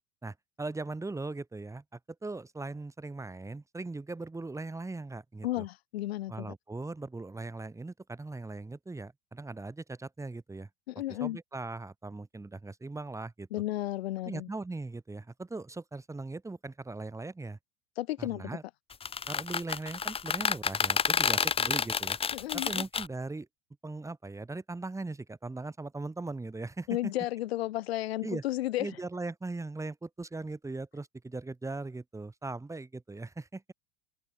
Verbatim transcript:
Nah, kalau zaman dulu gitu ya, aku tuh selain sering main, sering juga berburu layang-layang, Kak, gitu. Wah, gimana tuh, Kak? Walaupun berburu layang-layang ini tuh kadang layang-layangnya tuh ya, kadang ada aja cacatnya gitu ya, Mhm entah mhm. sobek-sobeklah atau mungkin udah nggak seimbang lah gitu. Bener Tapi nggak bener. tahu nih gitu ya, aku tuh suka senengnya itu bukan karena layang-layangnya, Tapi kenapa tuh, karena Kak? Kalau beli layang-layang kan sebenarnya murah ya, aku juga suka beli gitu ya. Mhm Tapi mhm. mungkin dari peng apa ya, dari tantangannya sih, Kak, tantangan sama temen-temen gitu ya. Ngejar gitu kalau pas layangan Iya, putus gitu ya? ngejar layang-layang, layang putus kan gitu ya, terus dikejar-kejar gitu, sampai gitu ya.